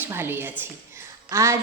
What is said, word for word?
ভালোই আছি। আজ